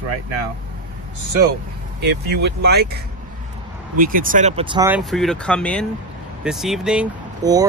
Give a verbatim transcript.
right now. So if you would like, we could set up a time for you to come in this evening, or